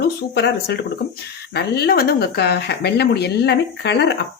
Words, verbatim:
சூப்பராக ரிசல்ட் கொடுக்கும். நல்லா வந்து உங்கள் க வெள்ளை முடி எல்லாமே கலர் அப்